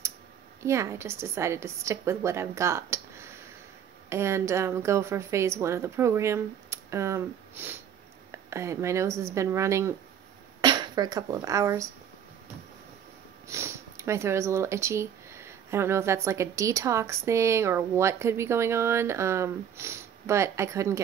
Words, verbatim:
yeah, I just decided to stick with what I've got and um, go for phase one of the program. Um, I, my nose has been running for a couple of hours. My throat is a little itchy. I don't know if that's like a detox thing or what could be going on, um, but I couldn't get